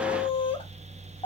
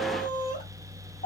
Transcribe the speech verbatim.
(no speech)